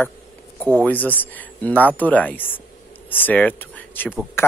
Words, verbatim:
coisas naturais, certo? Tipo